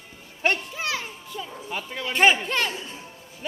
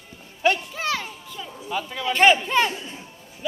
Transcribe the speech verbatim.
हाथ के